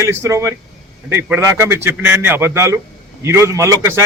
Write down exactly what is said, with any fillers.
ఇస్తున్నావు మరి? అంటే ఇప్పటిదాకా మీరు చెప్పినవన్నీ అబద్ధాలు. ఈ రోజు మళ్ళొక్కసారి